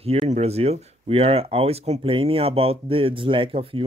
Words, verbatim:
here in Brazil, we are always complaining about the this lack of